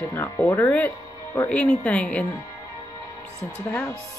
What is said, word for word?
Did not order it or anything and sent to the house.